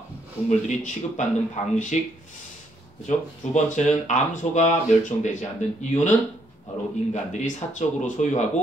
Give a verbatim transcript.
동물들이 취급받는 방식, 그죠? 두 번째는 암소가 멸종되지 않는 이유는 바로 인간들이 사적으로 소유하고